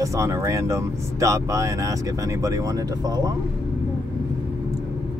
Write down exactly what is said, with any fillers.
On a random stop by and ask if anybody wanted to follow.